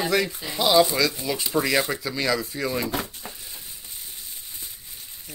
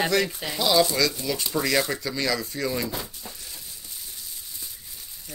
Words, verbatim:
they pop, it looks pretty epic to me. I have a feeling